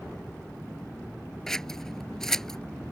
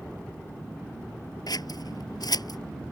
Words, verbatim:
(no speech)